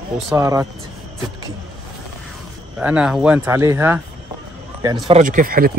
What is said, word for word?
وصارت تبكي، فأنا هونت عليها. يعني تفرجوا كيف حالتنا